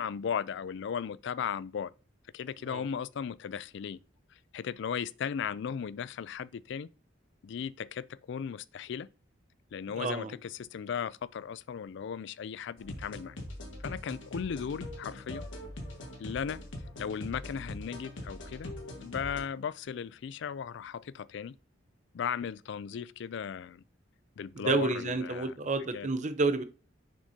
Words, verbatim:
عن بُعد أو اللي هو المتابعة عن بُعد، فكده، كده هم إمم. أصلًا متدخّلين، حتّة اللي هو يستغنى عنّهم ويدخّل حد تاني، دي تكاد تكون مستحيلة، لإن هو زي ما قُلت آه. لك الsystem ده خطر أصلًا واللي هو مش أي حد بيتعامل معاه، فأنا كان كل دوري حرفيًا اللي أنا لو المكنة هنّجت أو كده ب بافصل الفيشة وأروح حاططها تاني، باعمل تنضيف كده بالplumber دوري زي أنت ما قُلت، آه، ت الرجالة. تنظيف دوري ب